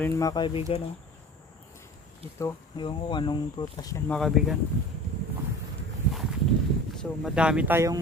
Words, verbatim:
Ayun mga kaibigan, oh. Ito, yung anong prutas yan mga kaibigan. So madami tayong